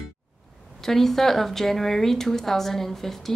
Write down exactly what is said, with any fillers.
twenty-third of January two thousand fifteen.